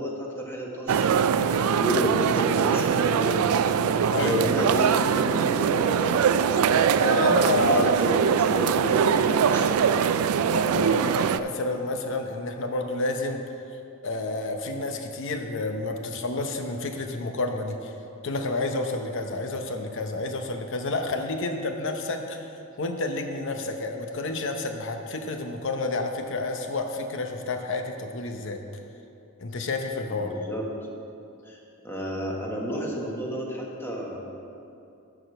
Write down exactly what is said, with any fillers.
لازم آه في ناس كتير ما بتتخلصش من فكره المقارنه دي، تقول لك انا عايز اوصل لكذا عايز اوصل لكذا عايز اوصل لكذا. لا، خليك انت بنفسك وانت اللي ابني نفسك، يعني ما تقارنش نفسك بحد. فكره المقارنه دي على فكره اسوأ فكره شفتها في حياتي في تطوير الذات. انت شايف ايه في الحوار ده؟ بالظبط. آه انا ملاحظ الموضوع دوت حتى